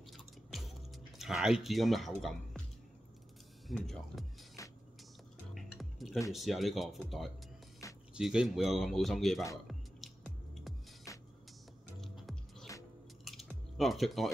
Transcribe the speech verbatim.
蟹子咁嘅口感，唔錯。跟住試下呢個福袋，自己唔會有咁好心機包嘅。啊，食我